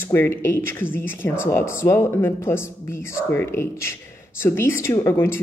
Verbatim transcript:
squared h, because these cancel out as well, and then plus b squared h. So these two are going to